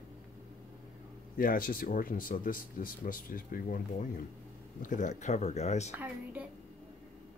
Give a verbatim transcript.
Yeah, it's just the origin, so this this must just be one volume. Look at that cover, guys. I read it.